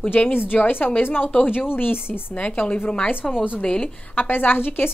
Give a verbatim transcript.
O James Joyce é o mesmo autor de Ulisses, né, que é um livro mais famoso dele, apesar de que esse